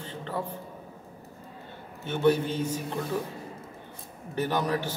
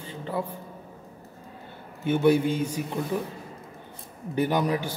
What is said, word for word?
of u by v is equal to denominator